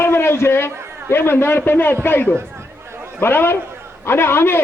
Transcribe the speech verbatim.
બનાવ્યું છે એ બંધારણ તમે અટકાવી દો, બરાબર? અને આમે